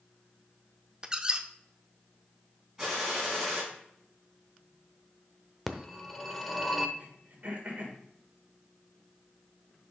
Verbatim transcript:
(no speech)